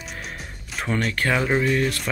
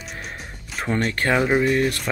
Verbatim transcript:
twenty calories,